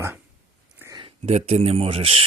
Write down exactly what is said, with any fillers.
де ти не можеш